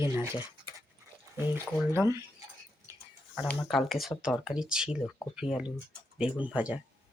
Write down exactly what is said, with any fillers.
এ না যায়। এই করলাম। আর আমার কালকে সব তরকারি ছিল, কপি আলু বেগুন ভাজা,